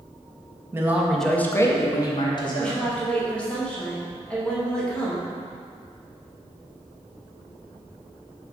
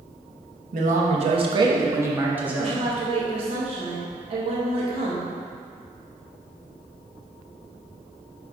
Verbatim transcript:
Milan rejoiced greatly when he marked his own. We shall have to wait for sunshine. And when will it come?